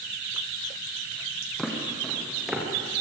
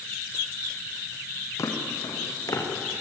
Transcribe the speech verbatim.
(no speech)